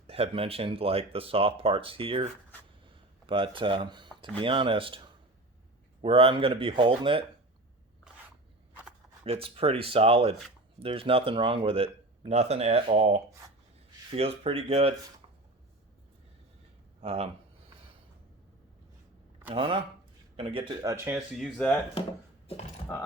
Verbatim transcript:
have mentioned like the soft parts here, but uh, to be honest, where I'm going to be holding it, it's pretty solid. There's nothing wrong with it, nothing at all. Feels pretty good. Um, I don't know. Gonna get to, a chance to use that. Uh,